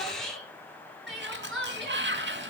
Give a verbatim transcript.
(no speech)